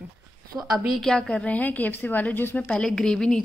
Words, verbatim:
सो so, अभी क्या कर रहे हैं केएफसी वाले, जो इसमें पहले ग्रेवी नहीं